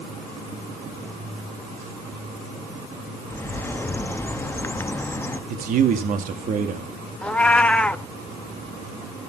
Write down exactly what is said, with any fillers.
It's you he's most afraid of.